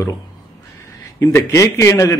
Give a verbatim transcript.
வரும். இந்த K K நகர்